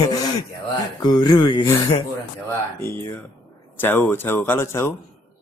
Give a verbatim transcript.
Orang Jawa. Guru ya. Orang Jawa. Iya. Jauh, jauh. Kalau jauh?